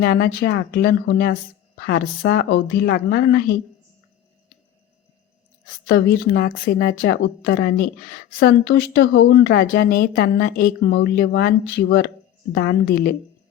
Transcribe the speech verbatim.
ज्ञानाचे आकलन होण्यास फारसा अवधी लागणार नाही. स्थवीर नागसेनाच्या उत्तराने संतुष्ट होऊन राजाने त्यांना एक मौल्यवान चिवर दान दिले.